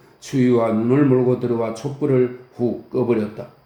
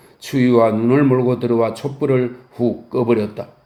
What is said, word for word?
추위와 눈을 몰고 들어와 촛불을 훅 꺼버렸다.